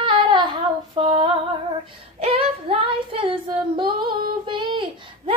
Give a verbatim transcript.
matter how far. If life is a movie,